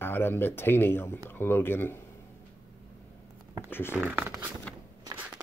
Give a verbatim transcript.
Adamantium, Logan. Interesting.